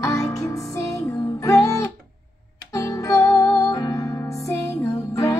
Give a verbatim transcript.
I can sing a rainbow, sing a rainbow.